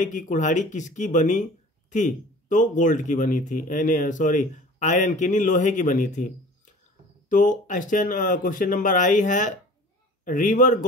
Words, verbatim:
की कुल्हाड़ी किसकी बनी थी? तो गोल्ड की बनी थी, यानी सॉरी आयरन की नहीं, लोहे की बनी थी। तो क्वेश्चन क्वेश्चन नंबर आई है, रिवर